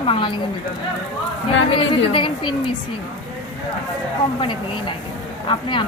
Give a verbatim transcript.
বাংলা লিখে নিতে দেখেন পিন মিসিং কোম্পানি থেকেই নাই আপনি